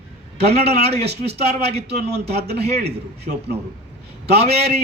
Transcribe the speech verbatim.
ಕನ್ನಡ ನಾಡು ಎಷ್ಟು ವಿಸ್ತಾರವಾಗಿತ್ತು ಅನ್ನುವಂತಹದ್ದನ್ನು ಹೇಳಿದರು ಶಿವಪ್ಪನವರು. ಕಾವೇರಿ